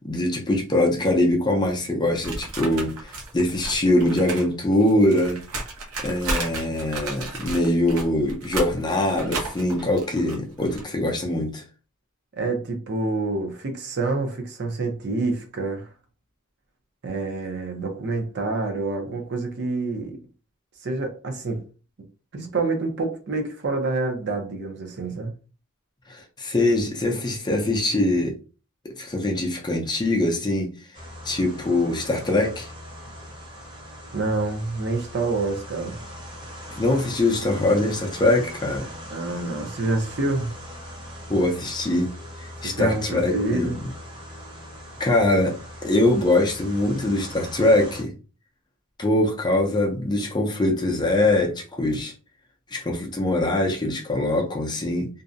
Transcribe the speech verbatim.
De tipo de Pirata do Caribe, qual mais você gosta? Tipo, desse estilo de aventura, é, meio jornada, assim, qual que outro que você gosta muito? É tipo ficção, ficção científica, é, documentário, alguma coisa que seja assim, principalmente um pouco meio que fora da realidade, digamos assim, sabe? Você, você assiste, você assiste ficção científica antiga, assim, tipo Star Trek? Não, nem Star Wars, cara. Não assistiu Star Wars nem Star Trek, cara? Não, não. Você já assistiu? Pô, assisti Você tem Star um Trek. preferido? Cara, eu gosto muito do Star Trek por causa dos conflitos éticos, os conflitos morais que eles colocam, assim.